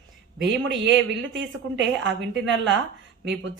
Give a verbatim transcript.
భీముడు ఏ విల్లు తీసుకుంటే ఆ వింటినల్లా మీ పుత్రుడు